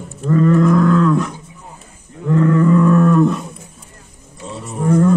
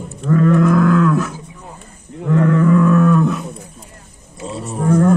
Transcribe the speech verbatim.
(no speech)